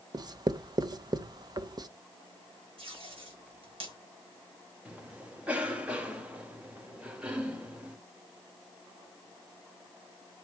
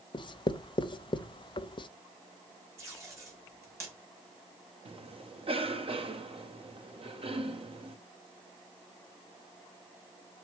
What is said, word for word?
(no speech)